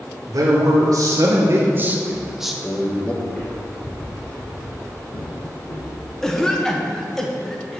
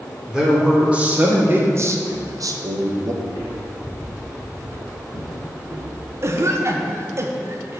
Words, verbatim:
There were seven gates in this old wall.